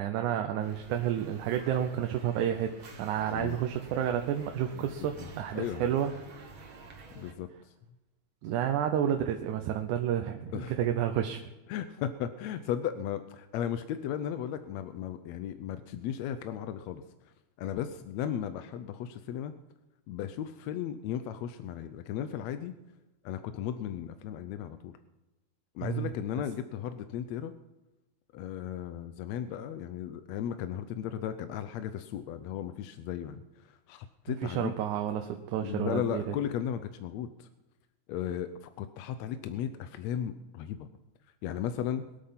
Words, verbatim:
يعني انا انا مشتغل الحاجات دي، انا ممكن اشوفها في اي حته. انا انا عايز اخش اتفرج على فيلم، اشوف قصه احداث ايوه حلوه، بالظبط. زي ما عدا ولاد رزق مثلا، ده اللي كده كده هخش. صدق، ما انا مشكلتي بقى ان انا بقول لك ما, ما يعني ما بتشدنيش اي افلام عربي خالص. انا بس لما بحب اخش السينما بشوف فيلم ينفع اخش مع العيله، لكن انا في العادي انا كنت مدمن افلام اجنبي على طول. انا عايز اقول لك ان انا بس جبت هارد اتنين تيرا آه زمان بقى، يعني ايام ما كان هارد اتنين تيرا ده كان اعلى حاجه في السوق بقى، اللي هو ما فيش زيه يعني. حطيت مفيش عليه، أربعة ولا ستاشر لا ولا لا لا، كل اتنين. الكلام ده ما كانش موجود. آه، كنت حاطط عليه كميه افلام رهيبه. يعني مثلا